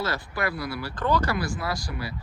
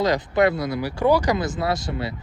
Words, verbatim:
Але впевненими кроками з нашими